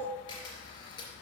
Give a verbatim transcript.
(no speech)